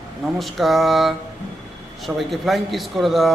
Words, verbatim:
নমস্কার সবাইকে flying kiss করে দাও।